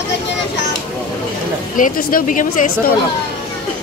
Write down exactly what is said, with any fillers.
Ganyan na siya. Lettuce daw, bigyan mo sa Esto.